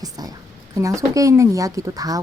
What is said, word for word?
했어요. 그냥 속에 있는 이야기도 다 하고